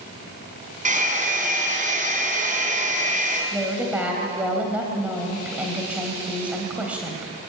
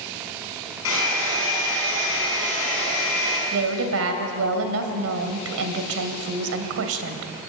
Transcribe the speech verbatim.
where the bag is well enough known to end the trend seems unquestioned.